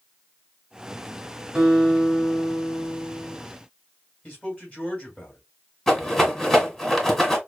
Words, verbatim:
He spoke to George about it.